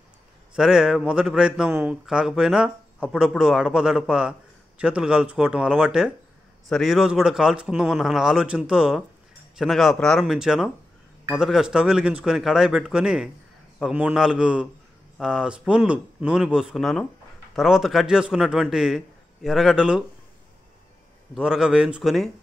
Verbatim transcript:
సరే, మొదటి ప్రయత్నం కాకపోయినా అప్పుడప్పుడు అడపదడప చేతులు కాల్చుకోవటం అలవాటే. సరే, ఈరోజు కూడా కాల్చుకుందామన్న ఆలోచనతో చిన్నగా ప్రారంభించాను. మొదటగా స్టవ్ వెలిగించుకొని కడాయి పెట్టుకొని ఒక మూడు నాలుగు స్పూన్లు నూనె పోసుకున్నాను. తర్వాత కట్ చేసుకున్నటువంటి ఎర్రగడ్డలు దూరగా వేయించుకొని